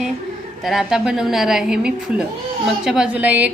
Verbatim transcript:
तर आता बनवणार आहे मी फुलं. मागच्या बाजूला एक